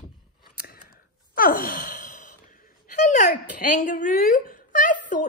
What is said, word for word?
Oh, hello, kangaroo. I thought